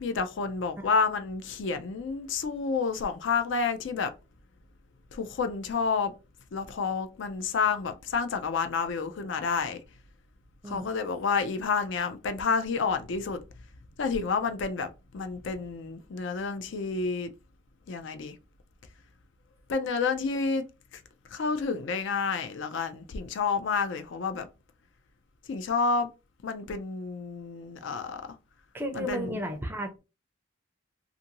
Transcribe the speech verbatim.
มีแต่คนบอกว่ามันเขียนสู้สองภาคแรกที่แบบทุกคนชอบแล้วพอมันสร้างแบบสร้างจักรวาลมาร์เวลขึ้นมาได้เขาก็เลยบอกว่าอีภาคเนี้ยเป็นภาคที่อ่อนที่สุดแต่ถือว่ามันเป็นแบบมันเป็นเนื้อเรื่องที่ยังไงดีเป็นเนื้อเรื่องที่เข้าถึงได้ง่ายแล้วกันถิงชอบมากเลยเพราะว่าแบบถิงชอบมันเป็นเอ่อคือมันเป็นมีหลายภาค